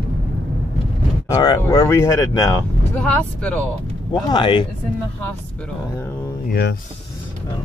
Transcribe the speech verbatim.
All right, where are we headed now? To the hospital. Why? It's in the hospital. Oh, yes.